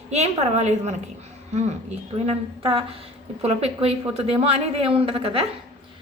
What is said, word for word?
ఏం పర్వాలేదు మనకి. ఎక్కువైనంత పులుపు ఎక్కువైపోతుందేమో అనేది ఏమి ఉండదు కదా.